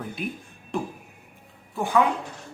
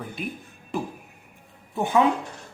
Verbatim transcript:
Twenty two. तो हम